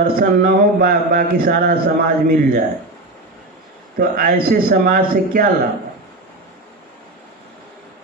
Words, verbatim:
दर्शन न हो बा, बाकी सारा समाज मिल जाए, तो ऐसे समाज से क्या लाभ।